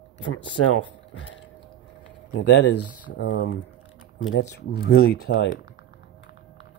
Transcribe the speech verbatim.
from itself. Now that is, um, I mean, that's really tight.